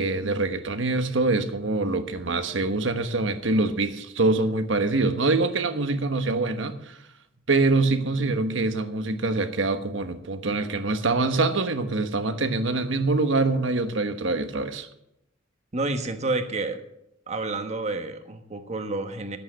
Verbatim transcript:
eh, de reggaetón y esto es como lo que más se usa en este momento y los beats todos son muy parecidos. No digo que la música no sea buena, pero sí considero que esa música se ha quedado como en un punto en el que no está avanzando, sino que se está manteniendo en el mismo lugar una y otra y otra y otra vez. No, y siento de que hablando de un poco los géneros